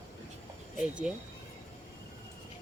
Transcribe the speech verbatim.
এই যে